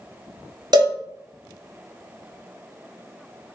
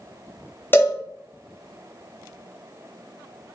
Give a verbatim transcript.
(no speech)